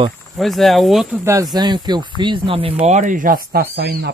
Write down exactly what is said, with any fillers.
Pois é, o outro desenho que eu fiz na memória e já está saindo na